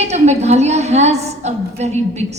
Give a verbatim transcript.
Meghalaya has a very big